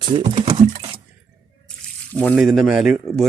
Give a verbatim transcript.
മണ്ണ് ഇതിൻ്റെ മേലെ